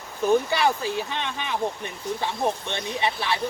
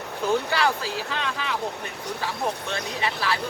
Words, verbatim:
ศูนย์ เก้า สี่ ห้า ห้า หก หนึ่ง ศูนย์ สาม หกเบอร์นี้แอดไลน์เพื่อ